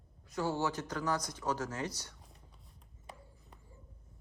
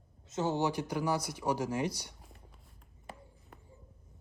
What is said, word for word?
Всього в лоті тринадцять одиниць.